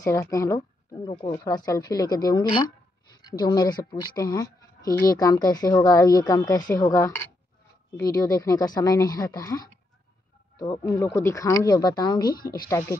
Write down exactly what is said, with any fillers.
से रहते हैं लोग। तुम लोग को थोड़ा सेल्फी लेके दूँगी ना, जो मेरे से पूछते हैं कि ये काम कैसे होगा, ये काम कैसे होगा, वीडियो देखने का समय नहीं रहता है, तो उन लोग को दिखाऊंगी और बताऊंगी इस टाइप के